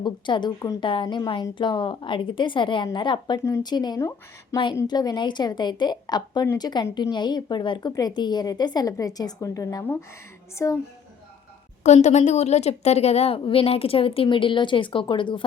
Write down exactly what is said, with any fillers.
Book చదువుకుంటా అని మా ఇంట్లో అడిగితే సరే అన్నారు. అప్పటి నుంచి నేను మా ఇంట్లో వినాయక చవితి అయితే అప్పటి నుంచి కంటిన్యూ అయ్యి ఇప్పటి వరకు ప్రతి ఇయర్ అయితే సెలబ్రేట్ చేసుకుంటున్నాము. సో కొంతమంది ఊర్లో చెప్తారు కదా, వినాయక చవితి మిడిల్లో చేసుకోకూడదు,